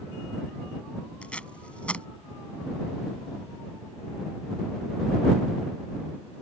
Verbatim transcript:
(no speech)